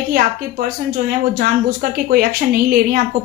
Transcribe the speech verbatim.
कि आपके पर्सन जो है वो जानबूझ करके कोई एक्शन नहीं ले रही हैं, आपको